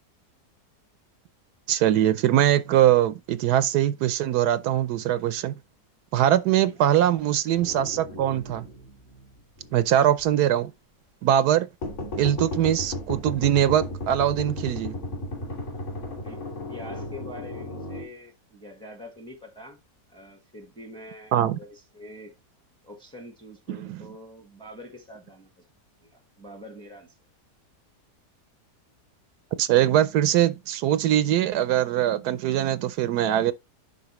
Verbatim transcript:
चलिए फिर मैं एक अ, इतिहास से ही क्वेश्चन दोहराता हूँ, दूसरा क्वेश्चन। भारत में पहला मुस्लिम शासक कौन था? मैं चार ऑप्शन दे रहा हूँ। बाबर, इल्तुतमिश, कुतुबुद्दीन ऐबक, अलाउद्दीन खिलजी। इतिहास के बारे में मुझे ज्या- ज़्यादा तो नहीं पता। अ, फिर भी मैं हाँ। अगर इसमें ऑप्शन चूज करूँ तो बाबर के साथ जाना पसंद करूंगा। बाबर मेरा आंसर है। अच्छा, एक बार फिर से सोच लीजिए, अगर कंफ्यूजन है तो फिर मैं आगे